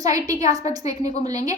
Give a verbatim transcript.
society के aspects देखने को मिलेंगे